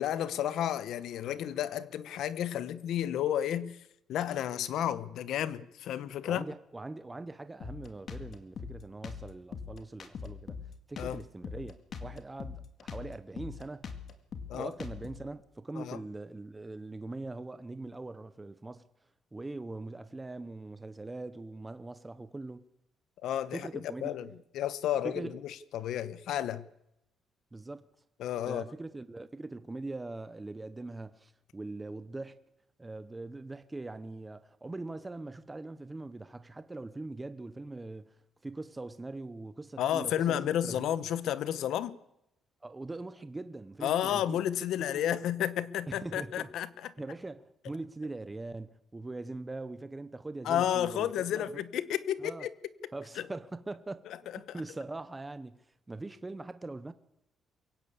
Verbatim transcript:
لا انا بصراحه يعني الراجل ده قدم حاجه خلتني اللي هو ايه، لا انا هسمعه ده جامد، فاهم وعندي الفكره. وعندي وعندي حاجه اهم من غير ان فكره ان هو وصل للاطفال، وصل للاطفال وكده. فكره اه. الاستمراريه. واحد قعد حوالي اربعين سنه او اه. اكتر من اربعين سنه في قمه اه. ال- ال- النجوميه، هو النجم الاول في في مصر. وايه، وافلام ومسلسلات وم- ومسرح وكله. اه دي فكره حقيقه الكوميديا. فعلا يا اسطى، الراجل ده فكره مش طبيعي حاله. بالظبط. اه آه، اه. فكره ال- فكره الكوميديا اللي بيقدمها، وال- والضحك. آه، ض- ض- ضحك يعني. آه، عمري ما مثلا ما شفت عادل امام في فيلم ما بيضحكش، حتى لو الفيلم جد والفيلم آه، فيه قصه وسيناريو وقصه اه تقيله، فيلم قصه لازم امير تدرسوها. الظلام، شفت امير الظلام؟ آه، وده مضحك جدا، فيلم يعني اه فيه. مولد سيدي العريان. يا باشا، مولد سيدي العريان ويا زيمباوي، فاكر انت؟ خد يا اه زلفي خد يا وفيلم زلفي. اه. فبصراحه بصراحه يعني، ما فيش فيلم حتى لو